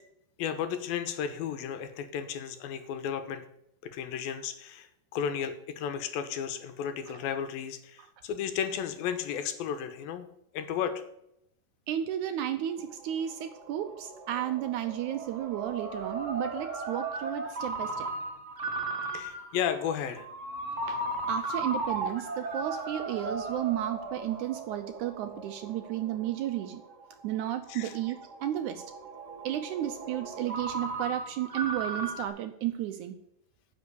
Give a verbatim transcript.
Yeah, but the challenges were huge, you know, ethnic tensions, unequal development between regions, colonial economic structures, and political rivalries. So these tensions eventually exploded, you know, into what? Into the nineteen sixty-six coups and the Nigerian Civil War later on, but let's walk through it step by step. Yeah, go ahead. After independence, the first few years were marked by intense political competition between the major regions, the North, the East, and the West. Election disputes, allegation of corruption, and violence started increasing.